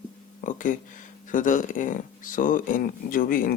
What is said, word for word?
okay so the so इन जो भी इन